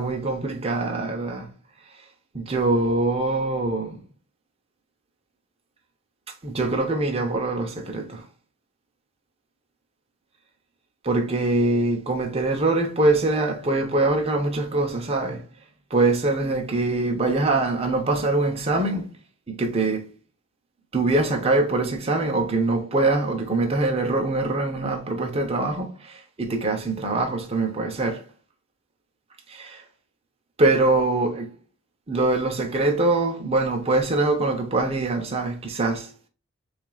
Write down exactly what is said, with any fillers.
muy complicada, la verdad. Yo, yo creo que me iría por lo de los secretos. Porque cometer errores puede ser, puede, puede abarcar muchas cosas, ¿sabes? Puede ser desde que vayas a, a no pasar un examen y que te, tu vida se acabe por ese examen, o que no puedas, o que cometas el error, un error en una propuesta de trabajo y te quedas sin trabajo, eso también puede ser. Pero eh, lo de los secretos, bueno, puede ser algo con lo que puedas lidiar, ¿sabes? Quizás.